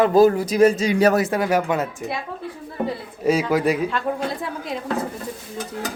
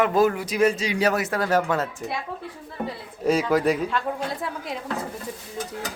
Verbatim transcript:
বউ লুচি বেলছে, ইন্ডিয়া পাকিস্তানের ম্যাপ বানাচ্ছে। এই কই দেখি, ঠাকুর বলেছে আমাকে এরকম ছোট ছোট লুচি